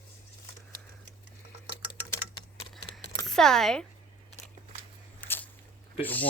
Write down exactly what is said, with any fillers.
So, bit of